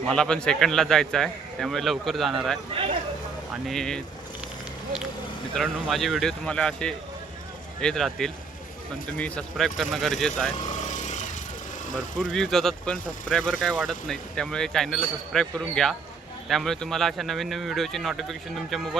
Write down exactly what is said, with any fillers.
मला पण सेकंडला जायचं आहे, त्यामुळे लवकर जाणार आहे. आणि मित्रांनो, माझे व्हिडिओ तुम्हाला असे येत राहतील, पण तुम्ही सबस्क्राईब करणं गरजेचं आहे. भरपूर व्ह्यूज जातात पण सबस्क्रायबर काय वाढत नाहीत, त्यामुळे चॅनलला सबस्क्राईब करून घ्या. त्यामुळे तुम्हाला अशा नवीन नवीन व्हिडिओची नोटिफिकेशन तुमच्या मोबाईल